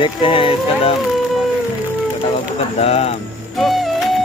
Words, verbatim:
देखते हैं इसका दाम, छोटा बाबू का दाम।